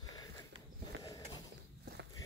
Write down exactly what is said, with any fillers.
(no speech)